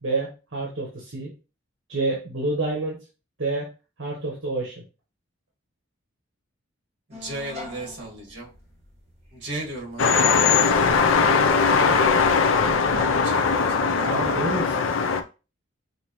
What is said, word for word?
B. Heart of the Sea, C. Blue Diamond, D. Heart of the Ocean. C ya da D sallayacağım. C diyorum abi.